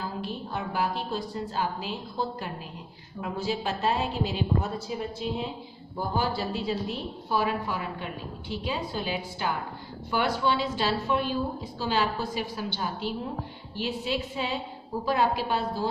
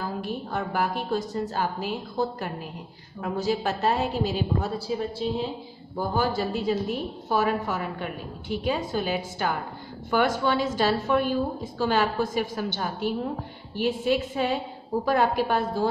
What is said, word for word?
आऊँगी और बाकी क्वेश्चंस आपने खुद करने हैं। और मुझे पता है कि मेरे बहुत अच्छे बच्चे हैं, बहुत जल्दी जल्दी फ़ौरन फ़ौरन कर लेंगे। ठीक है, so let's start. First one is done for you. इसको मैं आपको सिर्फ समझाती हूँ। ये सिक्स है, ऊपर आपके पास दो